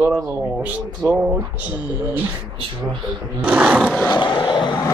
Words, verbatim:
la manche, tranquille. Tu vois.